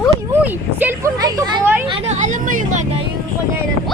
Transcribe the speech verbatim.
Uy, uy! Cellphone ko to, boy! Ano, alam mo yung ano, yung kagaya na